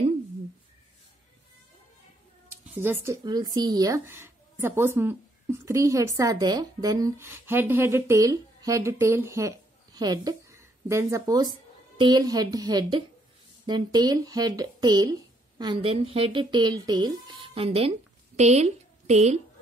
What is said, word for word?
So just we'll see here. Suppose three heads are there. Then head, head, tail, head, tail, he head. Then suppose tail, head, head. Then tail, head, tail. And then head, tail, tail. And then tail, tail,